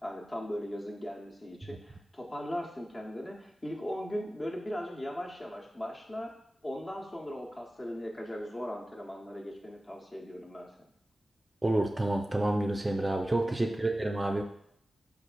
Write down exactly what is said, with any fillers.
Yani tam böyle yazın gelmesi için. Toparlarsın kendini. İlk on gün böyle birazcık yavaş yavaş başla. Ondan sonra o kaslarını yakacak zor antrenmanlara geçmeni tavsiye ediyorum ben sana. Olur, tamam tamam Yunus Emre abi. Çok teşekkür ederim abi.